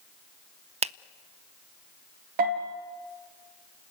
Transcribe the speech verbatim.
(no speech)